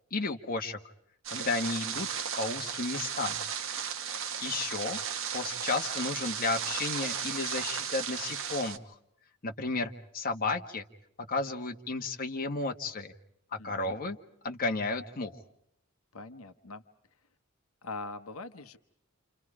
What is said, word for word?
или у кошек, когда они идут по узким местам. Еще хвост часто нужен для общения или защиты от насекомых. Например, собаки показывают им свои эмоции, а Мгм. коровы отгоняют мух. Понятно. А бывают ли ж-